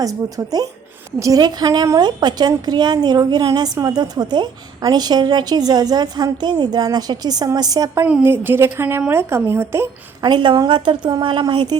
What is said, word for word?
मजबूत होते. जिरे खाण्यामुळे पचनक्रिया निरोगी राहण्यास मदत होते आणि शरीराची जळजळ थांबते. निद्रानाशाची समस्या पण नि जिरे खाण्यामुळे कमी होते. आणि लवंगा तर तुम्हाला माहिती